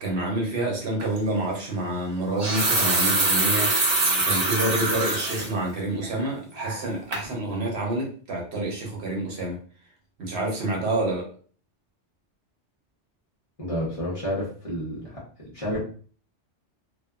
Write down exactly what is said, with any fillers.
كان عامل فيها اسلام كابونجا ما اعرفش مع مروان موسى كان عامل اغنيه، وكان في برضه طارق الشيخ مع كريم اسامه. حاسس ان احسن اغنيه اتعملت بتاعت طارق الشيخ وكريم اسامه. مش عارف سمعتها ولا لا. ده بصراحة مش عارف ال... مش عارف